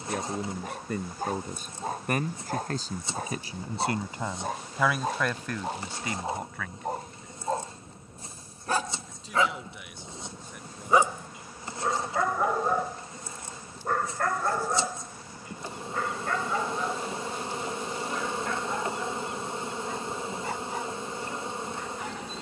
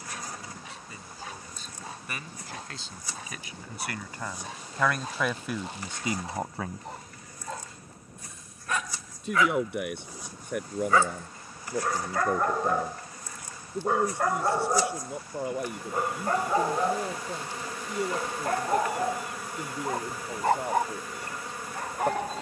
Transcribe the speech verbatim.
The other woman was thin shoulders. Then she hastened to the kitchen and soon returned, carrying a tray of food and a steaming hot drink. To the old days, said Ronald, watching the gold at them. With always the suspicion not far away, you didn't you?